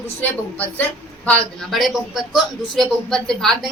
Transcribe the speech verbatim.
दूसरे बहुपद से भाग देना, बड़े बहुपद को दूसरे बहुपद से भाग देंगे।